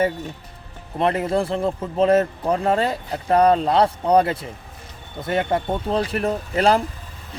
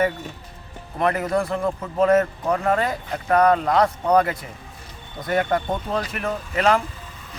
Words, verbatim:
কুমারটি উদয়ন সংঘ ফুটবলের কর্নারে একটা লাশ পাওয়া গেছে, তো সেই একটা কৌতূহল ছিল, এলাম